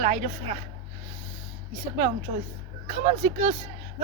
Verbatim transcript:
Leider vraag. Isip my hom choice. Come on, Zikkels.